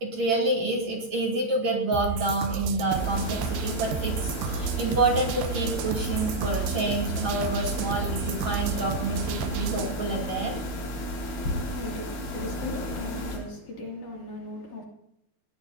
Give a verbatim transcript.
It really is. It's easy to get bogged down in the complexity, but it's important to keep pushing for change, however small. If you find documentary to be hopeful at the end. It is. It is good. It does. It end on a note of